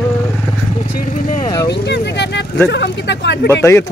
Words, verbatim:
कुछ भी नहीं है। हम कितना कॉन्फिडेंट बताइए।